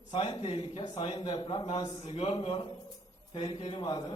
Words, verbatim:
Sayın tehlike, sayın deprem, ben sizi görmüyorum. Tehlikeli malzeme.